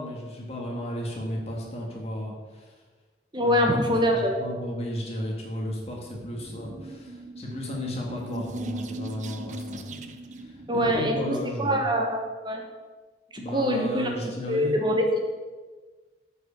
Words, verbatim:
mais je suis pas vraiment allé sur mes passe-temps, tu vois, Ouais, en euh, profondeur, j'avoue. ouais, ouais, oui, je dirais, tu vois, le sport, c'est plus, euh, c'est plus un échappatoire pour moi, c'est pas vraiment un passe-temps. Et Ouais, et du coup, toi, c'est quoi? euh, euh, ouais. Du coup, du coup, j'ai bah, je envie de te dirais, demander.